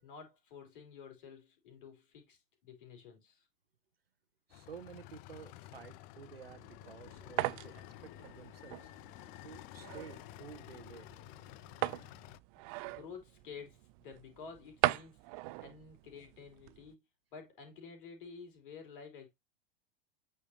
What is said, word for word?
not forcing yourself into fixed definitions. So many people fight who they are because they expect of themselves to stay who they were. Growth scares them because it means uncreativity, but uncreativity is where life